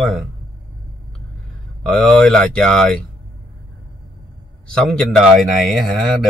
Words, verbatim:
Trời ơi là trời, sống trên đời này hả,